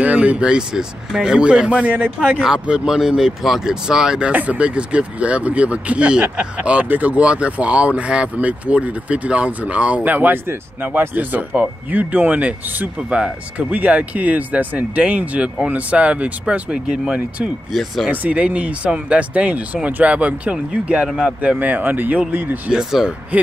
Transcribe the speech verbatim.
daily basis. Man, and you put have, money in their pocket? I put money in their pocket. Sorry, that's the biggest gift you could ever give a kid. Uh, they could go out there for an hour and a half and make forty to fifty dollars an hour. Now watch this. Now watch yes, this though, Paul. You doing it supervised. Cause we got kids that's in danger on the side of the expressway getting money too. Yes, sir. And see, they need something that's dangerous. Someone drive up and kill them. You got them out there, man, under your leadership. Yes, sir. Hit